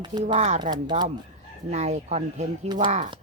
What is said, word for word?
ที่ว่าแรนดอมในคอนเทนต์ที่ว่า